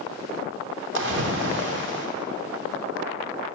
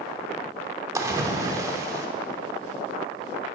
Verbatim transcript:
(no speech)